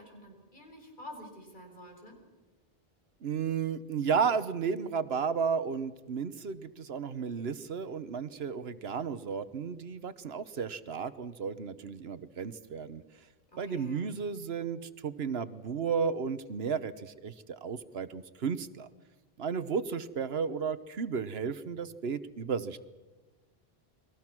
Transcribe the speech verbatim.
ähnlich vorsichtig sein sollte? Mm, Ja, also neben Rhabarber und Minze gibt es auch noch Melisse und manche Oregano-Sorten, die wachsen auch sehr stark und sollten natürlich immer begrenzt werden. Bei Okay. Gemüse sind Topinambur und Meerrettich echte Ausbreitungskünstler. Eine Wurzelsperre oder Kübel helfen, das Beet übersichtlich